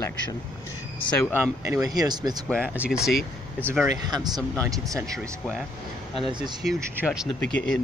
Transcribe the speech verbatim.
collection. So um, anyway, here's Smith Square. As you can see, it's a very handsome nineteenth century square, and there's this huge church in the beginning.